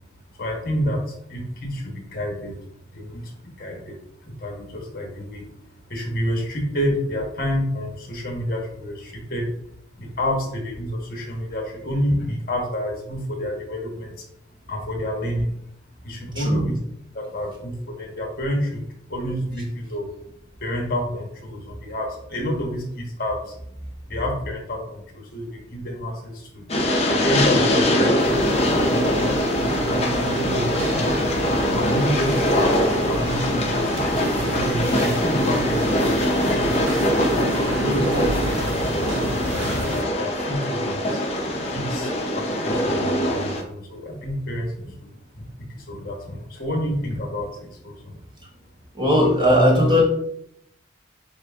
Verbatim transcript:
So I think that if kids should be guided, they need to be guided totally, just like the way they should be restricted. Their time on social media should be restricted. The apps that they use on social media should only be apps that are good for their development and for their learning. It should only be True. things that are good for them. Their parents should always make use of parental controls on the apps. A lot of these kids apps, they have parental control, so they give them access to the parental control and make them use and use and go over them because of because of fear of kids having parental control. So I think parents need to make use of that more. So what do you think about it also? Well, I, I totally